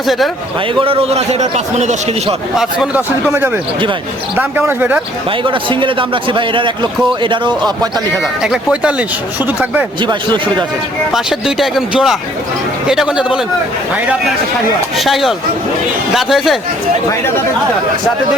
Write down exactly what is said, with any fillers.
এটার ভাই গোড়ার ওজন আছে এটা পাঁচ মনে দশ কেজি শর্ট পাঁচ মনে দশ কেজি কমে যাবে জি ভাই দাম কেমন আসবে এটা ভাই গোড়া সিঙ্গেলের দাম রাখছি ভাই এটার এক লক্ষ এটারও পঁয়তাল্লিশ হাজার এক লাখ পঁয়তাল্লিশ সুযোগ থাকবে জি ভাই সুযোগ সুবিধা আছে পাশের দুইটা একদম জোড়া এটা কোন জাত বলেন ভাই এটা আপনার শাহিওয়াল শাহিওয়াল দাঁত হয়েছে ভাই দাঁত দাঁতে